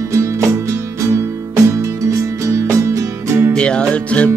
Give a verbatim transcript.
Der alte